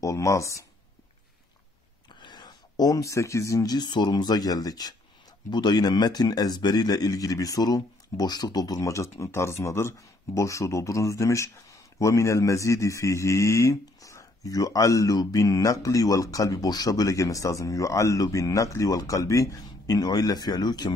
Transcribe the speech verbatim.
olmaz. on sekizinci sorumuza geldik. Bu da yine metin ezberiyle ilgili bir soru. Boşluk doldurmaca tarzındadır. Boşluğu doldurunuz demiş. Ve minel mezidi fihi yu'allu bin nakli vel kalbi. Boşluğa böyle gelmesi lazım. Yu'allu bin nakli vel kalbi in u'ille fi'lu